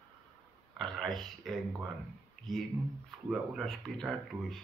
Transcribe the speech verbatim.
erreicht irgendwann jeden, früher oder später, durch